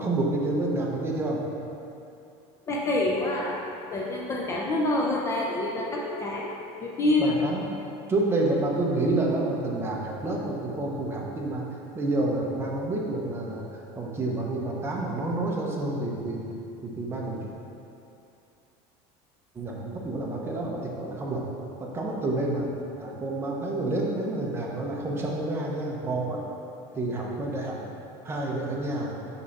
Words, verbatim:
không được đi chơi với nàng có nghe chưa? Ta kỳ quá, tự nhiên tình cảm nó nơ người ta, tự nhiên ta tất cả yêu. Bà nói, trước đây là ba cứ nghĩ là nó là tình cảm hạt lớp của cô không gặp, nhưng mà bây giờ là ba không biết được là còn chiều mà đi vào tám mà nói nói sơ sơ thì thì thì, thì ba người nhận tất nữa là ba cái đó là thiệt là không làm và cống từ đây mà con ba thấy người lớn đến người nào nó là không sống với ai nha, con thì học bên đại học hai ở nhà